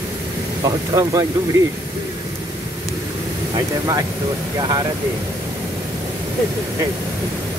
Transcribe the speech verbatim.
Falta mais um bicho. Aí tem mais dois que a rara dele.